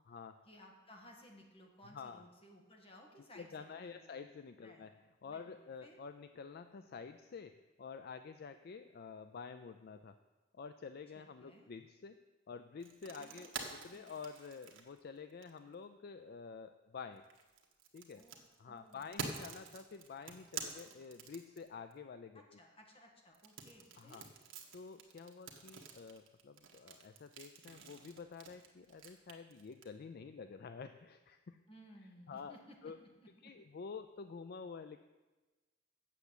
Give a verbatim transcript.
हाँ, कि आप कहाँ से निकलो, कौन-से हाँ। रोड से ऊपर जाओ कि ऊपर साइड से जाना है या निकलो? साइड से निकलना राइट, है और राइट, अ, फिर? और निकलना था साइड से और आगे जाके अ, बाएँ मुड़ना था और चले गए ठीक हम लोग है। ब्रिज से और ब्रिज से आगे उतरे और वो चले गए हम लोग अ, बाएँ, ठीक है? ओह! हाँ, ओह! बाएँ ही जाना था फिर बाएँ ही चले गए ए, ब्रिज से आगे वाले गली अच्छा, में। अच्छा, अच्छा, ओके, हाँ, फिर? तो क्या हुआ कि अ, मतलब अ, ऐसा देख रहे हैं वो भी बता रहा है कि अरे शायद ये गली नहीं लग रहा है। हुँ। हाँ, तो क्योंकि वो तो घूमा हुआ है लेकिन